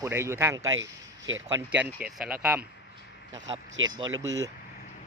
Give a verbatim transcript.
ผู้ใดอยู่ทางใกล้เขตขอนแก่นเขตสารคามนะครับเขตบ่อระบือ